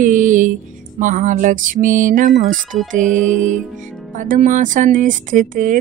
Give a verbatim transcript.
महालक्ष्मी नमोस्तुते। पद्मासने स्थिते